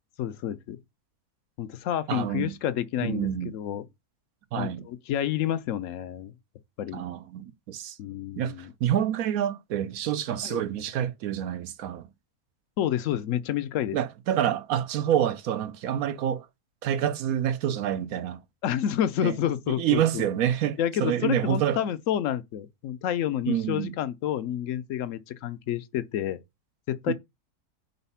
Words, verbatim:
そうです、そうです。本当サーフィンあの、冬しかできないんですけうん。ど、本はい。当気合い入りますよね。やっぱり。ああ、でうす。いや、ん。日本海側って日照時間すごいはい。短いっていうじゃないですか。そうです、そうです。めっちゃ短いです。だ、だからあっちの方は人はなんかあんまりこう、快活な人じゃないみたいな、あ、そうそうそね、うそう言いますよそうそう。いね。や、けど、それね、それって本当多本当は、分そうなんですよ。太陽の日照時うん。間と人間性がめっちゃ関係してて、絶対、